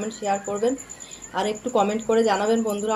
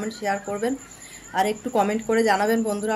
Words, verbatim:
share করবেন আর একটু comment করে জানাবেন বন্ধুরা